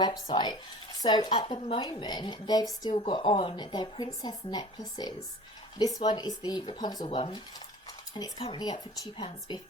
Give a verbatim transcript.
website. So at the moment, they've still got on their princess necklaces. This one is the Rapunzel one, and it's currently up for two pounds fifty.